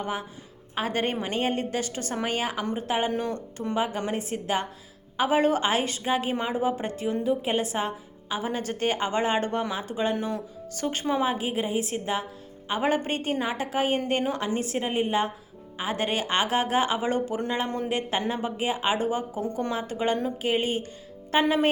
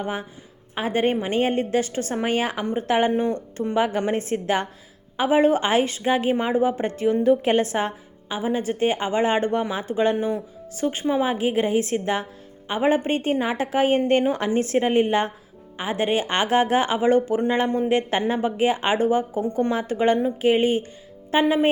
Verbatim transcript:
ಆದರೆ ಮನೆಯಲ್ಲಿದ್ದಷ್ಟು ಸಮಯ ಅಮೃತಾಳನ್ನು ತುಂಬ ಗಮನಿಸಿದ್ದ. ಅವಳು ಆಯುಷ್ಗಾಗಿ ಮಾಡುವ ಪ್ರತಿಯೊಂದು ಕೆಲಸ, ಅವನ ಜೊತೆ ಅವಳಾಡುವ ಮಾತುಗಳನ್ನು ಸೂಕ್ಷ್ಮವಾಗಿ ಗ್ರಹಿಸಿದ್ದ. ಅವಳ ಪ್ರೀತಿ ನಾಟಕ ಎಂದೇನೂ ಅನ್ನಿಸಿರಲಿಲ್ಲ. ಆದರೆ ಆಗಾಗ ಅವಳು ಪೂರ್ಣಳ ಮುಂದೆ ತನ್ನ ಬಗ್ಗೆ ಆಡುವ ಕೊಂಕು ಮಾತುಗಳನ್ನು ಕೇಳಿ ತನ್ನ